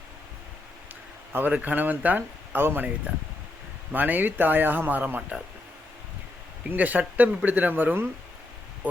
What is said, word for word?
அவர் கணவன் தான், அவ மனைவி தான். மனைவி தாயாக மாற மாட்டாள். இங்கே சட்டம் இப்படி தினம் வரும்.